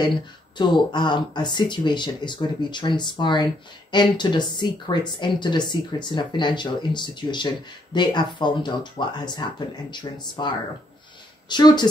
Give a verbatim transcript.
to um, a situation is going to be transparent, into the secrets, into the secrets in a financial institution. They have found out what has happened and transpired. Truth is